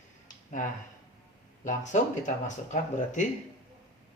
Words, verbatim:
Nah, langsung kita masukkan berarti